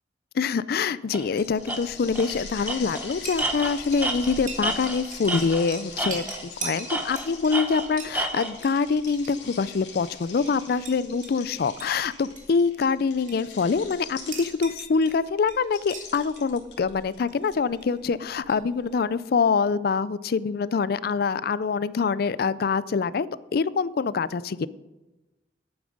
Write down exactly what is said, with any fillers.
জি, এটা কিন্তু শুনে বেশ দারুণ লাগলো যে আপনারা আসলে নিজেদের বাগানের ফুল দিয়ে হচ্ছে ই করেন। তো আপনি বললেন যে আপনার আ গার্ডেনিং টা খুব আসলে পছন্দ বা আপনার আসলে নতুন শখ। তো এই গার্ডেনিং এর ফলে মানে আপনি কি শুধু ফুল গাছই লাগান নাকি আরো কোনো কা মানে থাকে না যে অনেকে হচ্ছে আ বিভিন্ন ধরনের ফল বা হচ্ছে বিভিন্ন ধরনের আলা আরো অনেক ধরনের আ গাছ লাগায়। তো এরকম কোনো গাছ আছে কি?